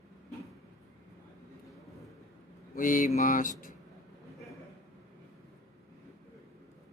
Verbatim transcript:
We must